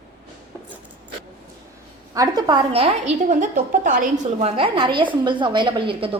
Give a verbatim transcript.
அடுத்து பாருங்கள், இது வந்து தொப்பத்தாளின்னு சொல்லுவாங்க. நிறைய சிம்பிள்ஸ் அவைலபிள் இருக்குது